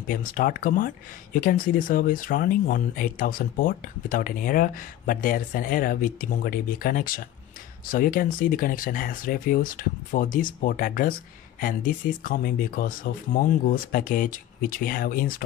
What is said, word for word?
npm start command, you can see the server is running on eight thousand port without any error, but there is an error with the MongoDB connection. So you can see the connection has refused for this port address, and this is coming because of Mongoose package which we have installed.